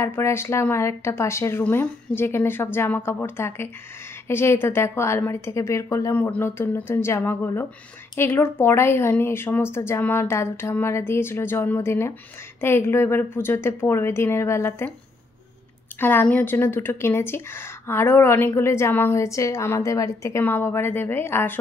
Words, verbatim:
তারপরে আসলাম আর একটা পাশের রুমে যেখানে সব জামা কাপড় থাকে। এসেই তো দেখো আলমারি থেকে বের করলাম ওর নতুন নতুন জামাগুলো। এগুলোর পরাই হয়নি, এই সমস্ত জামা দাদু ঠাম্মারা দিয়েছিল জন্মদিনে, তাই এগুলো এবারে পুজোতে পরবে দিনের বেলাতে। আর আমি ওর জন্য দুটো কিনেছি, আরও ওর অনেকগুলো জামা হয়েছে আমাদের বাড়ির থেকে মা বাবারা দেবে। আর